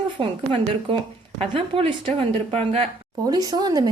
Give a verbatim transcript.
ஃபோனுக்கு வந்திருக்கோம். அதான் போலீஸ்கிட்ட வந்திருப்பாங்க. போலீஸும் அந்த